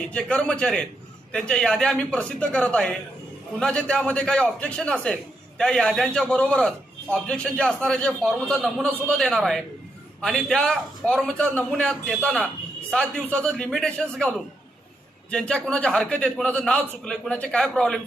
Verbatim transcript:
जे कर्मचारी आहेत त्यांच्या याद्या आम्ही प्रसिद्ध करत आहे। कुणाचे त्यामध्ये काही ऑब्जेक्शन असेल त्या याद्यांच्या बरोबरच ऑब्जेक्शन जे असणारे जे फॉर्मचा नमुना सुद्धा देणार आहे आणि त्या फॉर्मच्या नमुन्यात देताना सात दिवसाचं लिमिटेशन्स घालून ज्यांच्या कुणाच्या हरकत आहेत, कुणाचं नाव चुकलंय, कुणाचे काय प्रॉब्लेम